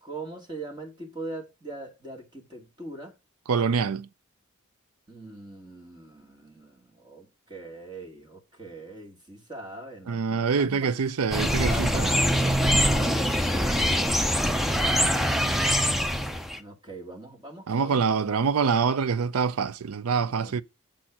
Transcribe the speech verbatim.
¿Cómo se llama el tipo de, ar- de ar- de arquitectura? Colonial. Mm, ok, ok, sí sabe, no, no Ah, es tan viste que sí fácil. sé, viste que sí sé. Ok, vamos, vamos con Vamos con la otra. otra, vamos con la otra, que esta estaba fácil, estaba Dale. fácil.